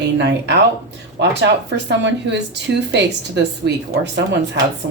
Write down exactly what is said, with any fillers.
a night out. Watch out for someone who is two-faced this week, or someone's had some